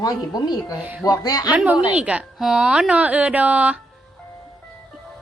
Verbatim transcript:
หอหิบบ่มีก็บอกแน่มันบ่มีก็หอนอเออดอ